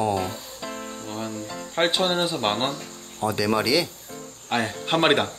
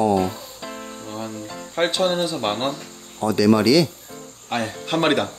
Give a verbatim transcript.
어. 한 팔천 원에서 만 원? 어, 네 마리에? 아니, 한 마리당.